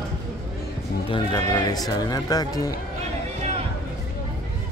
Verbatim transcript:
Intenta realizar el ataque.